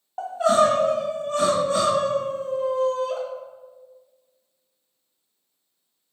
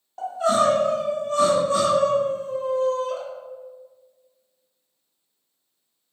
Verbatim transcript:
(no speech)